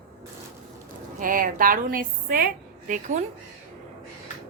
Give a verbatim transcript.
হ্যাঁ দারুণ এসছে দেখুন।